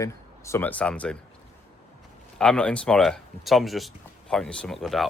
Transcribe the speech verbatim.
something Sam's in. I'm not in tomorrow. Tom's just pointing something good out.